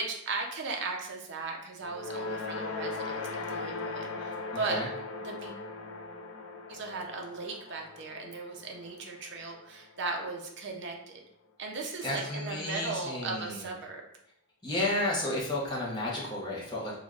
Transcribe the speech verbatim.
Which I couldn't access that 'cause that was only for the residents of the neighborhood, but Okay. the pe also had a lake back there, and there was a nature trail that was connected, and this is, That's like, in the middle of a amazing. suburb. Yeah, so it felt kinda magical, right? It felt like